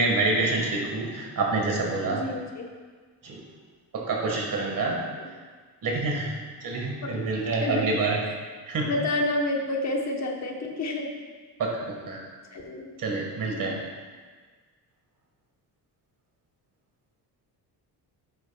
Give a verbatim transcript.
Meditation सीखूँ, आपने जैसा बोला। जी, जी। जी, पक्का कोशिश करूँगा। लेकिन चलिए हाँ, फिर मिलते हैं अगली चलिए बार। बताना मेरे को कैसे जाता है, ठीक है? पक्का, पक्का। चलिए, चलिए मिलते हैं। बाय।